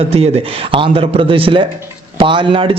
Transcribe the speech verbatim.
എത്തിയത്. ആന്ധ്രാപ്രദേശിലെ പാലനാട്